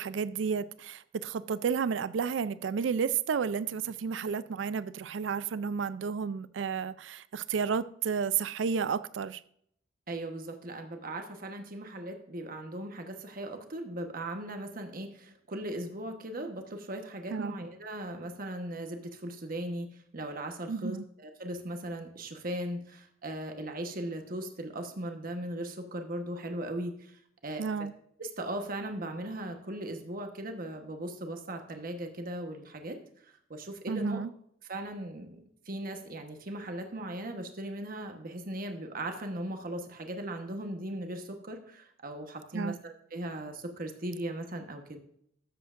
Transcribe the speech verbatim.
الحاجات ديّة بتخطّطي لها من قبلها، يعني بتعملي ليستة والّا أنتِ مثلًا في محلات معيّنة بتروحي لها عارفة إن هُم عندهم آآ اختيارات آه، صحية أكتر؟ أيوه بالضبط، لأ أنا بابقى عارفة فعلًا في محلات بيبقى عندهم حاجات صحية أكتر، بابقى عاملة مثلًا إيه، كل أسبوع كده باطلب شوية حاجات آه. معيّنة، مثلًا زبدة فول سوداني، لو العسل خلص اهم. خلص مثلًا الشوفان، آآ العيش التوست الأسمر ده من غير سكر برضه حلو أوي، آآ ففي آه. ليستة آه فعلًا باعملها كل أسبوع كده، ب بابُص بصّة على التلاجة كده والحاجات، وأشوف إيه اللي ناقص. اهم. فعلًا في ناس يعني في محلات معيّنة باشتري منها بحيث إن هي بيبقى عارفة إن هُم خلاص الحاجات اللي عندهم دي من غير سُكّر، أو حاطين آه. مثلًا فيها سُكّر stevia مثلًا أو كده.